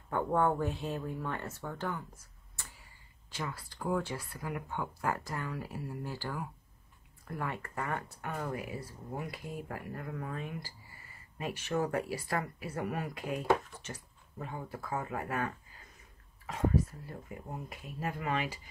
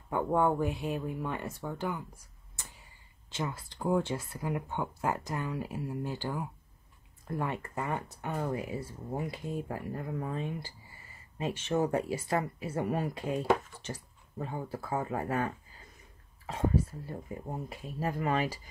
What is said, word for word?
but while we're here we might as well dance. Just gorgeous. So I'm going to pop that down in the middle like that. Oh, it is wonky, but never mind. Make sure that your stamp isn't wonky. Just we'll hold the card like that. Oh, it's a little bit wonky. Never mind.